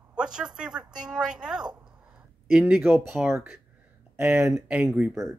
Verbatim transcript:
What's your favorite thing right now? Indigo Park and Angry Birds.